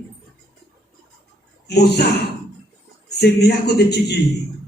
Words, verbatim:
Musa, sehemu yako the chiki